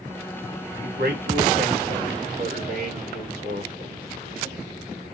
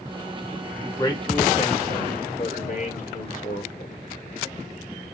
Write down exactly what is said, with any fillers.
Grateful thanks him, but remained inexorable.